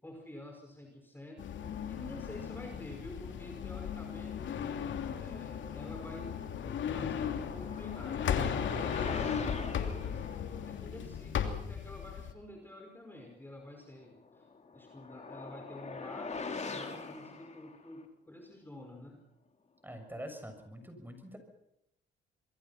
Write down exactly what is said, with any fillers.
confiança cem por cento. Não sei se vai ter, viu? Porque teoricamente é, ela vai treinar. É preciso o que é que ela vai responder teoricamente. E ela vai ser estudada, ela vai ter uma base por, por, por esses donos, né? É interessante, muito, muito interessante.